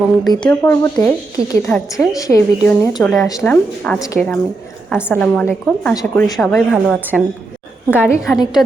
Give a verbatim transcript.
এবং দ্বিতীয় পর্বতে কি কি থাকছে সেই ভিডিও নিয়ে চলে আসলাম আজকের আমি। আসসালামু আলাইকুম, আশা করি সবাই ভালো আছেন। গাড়ি খানিকটা